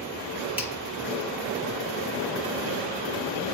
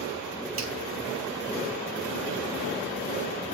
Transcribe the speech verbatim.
(no speech)